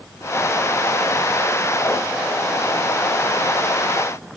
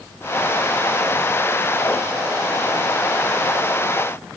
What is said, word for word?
(no speech)